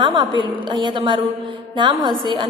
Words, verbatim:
નામ આપેલું અહીંયા તમારું નામ હશે અને